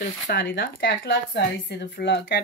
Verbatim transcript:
Silk sorry தான். Catalogue saris இது ஃபுல்லாக.